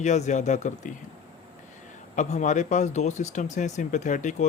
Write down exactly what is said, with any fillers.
या ज़्यादा करती हैं। अब हमारे पास दो सिस्टम्स हैं, सिंपैथेटिक और